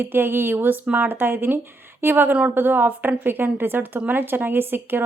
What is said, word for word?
ರೀತಿಯಾಗಿ ಯೂಸ್ ಮಾಡ್ತಾ ಇದ್ದೀನಿ. ಇವಾಗ ನೋಡ್ಬೋದು ಆಫ್ಟರ್ ಪಿಕ್ ಆ್ಯಂಡ್ ರಿಸಲ್ಟ್ ತುಂಬಾ ಚೆನ್ನಾಗಿ ಸಿಕ್ಕಿರೋ